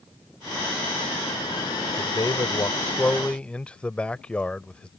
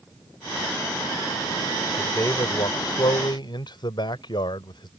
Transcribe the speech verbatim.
David walked slowly into the backyard with his